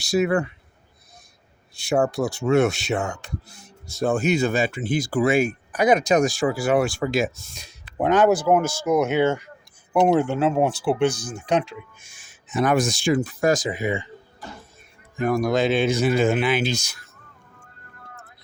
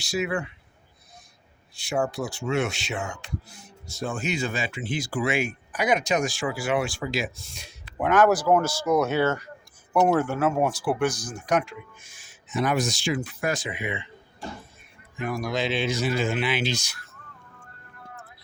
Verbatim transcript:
receiver. Sharp looks real sharp. So he's a veteran. He's great. I got to tell this story because I always forget. When I was going to school here, when we were the number one school business in the country, and I was a student professor here, you know, in the late eighties into the nineties,